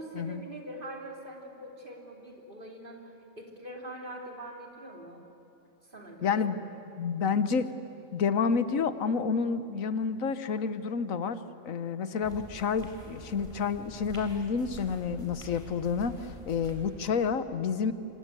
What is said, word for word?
Sebebi hmm. nedir? Hala sence bu Çernobil olayının etkileri hala devam ediyor mu? Sana yani göre? Bence devam ediyor ama onun yanında şöyle bir durum da var. Ee, mesela bu çay, şimdi çay, şimdi ben bildiğim için hani nasıl yapıldığını, e, bu çaya bizim